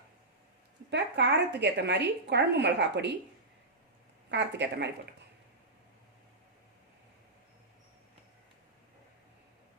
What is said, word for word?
இப்போ காரத்துக்கு ஏற்ற மாதிரி குழம்பு மிளகா பொடி காரத்துக்கு ஏற்ற மாதிரி போட்டுக்கோங்க.